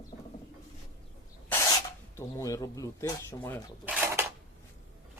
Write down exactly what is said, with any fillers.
Тому я роблю те, що маю робити.